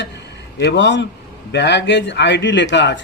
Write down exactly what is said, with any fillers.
এবং baggage ID লেখা আছে।